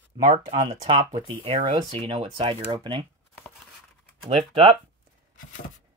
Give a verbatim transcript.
marked on the top with the arrow so you know what side you're opening. Lift up.